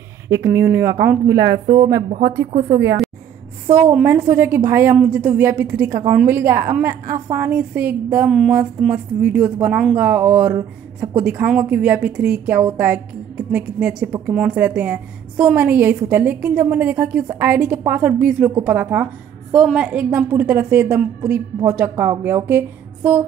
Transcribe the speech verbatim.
एक new new account मिला। सो मैं बहुत ही खुश हो गया। सो so, मैंने सोचा कि भाई अब मुझे तो वी आई पी थ्री का अकाउंट मिल गया, अब मैं आसानी से एकदम मस्त मस्त वीडियोस बनाऊंगा और सबको दिखाऊंगा कि वी आई पी थ्री क्या होता है, कि कितने कितने अच्छे पोकेमॉन्स रहते हैं। सो so, मैंने यही सोचा। लेकिन जब मैंने देखा कि उस आईडी के पासवर्ड बीस लोग को पता था, सो so, मैं एकदम पूरी तरह से एकदम पूरी भौचक्का हो गया। Okay so